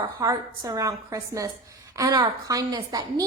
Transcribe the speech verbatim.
our hearts around Christmas and our kindness that needs